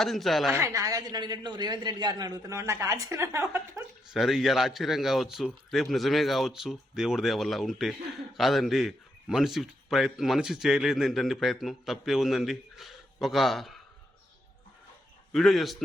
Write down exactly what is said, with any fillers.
రేవంత్ రెడ్డి గారిని అడుగుతున్నావు, నాకు ఆశ్చర్యం. సరే ఇవాళ ఆశ్చర్యం కావచ్చు, రేపు నిజమే కావచ్చు, దేవుడి దయ వల్ల ఉంటే. కాదండి, మనిషి ప్రయత్నం మనిషి చేయలేదు ఏంటండి, ప్రయత్నం తప్పే ఉందండి. ఒక వీడియో చేస్తుంది.